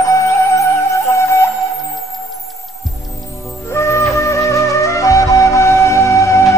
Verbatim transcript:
(no speech)